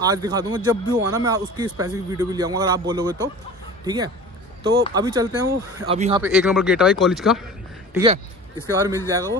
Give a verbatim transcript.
आज दिखा दूंगा, जब भी हुआ ना मैं उसकी स्पेसिफिक वीडियो भी ले आऊँगा अगर आप बोलोगे तो, ठीक है। तो अभी चलते हैं, वो अभी यहाँ पे एक नंबर गेट है भाई कॉलेज का, ठीक है, इसके बाद मिल जाएगा वो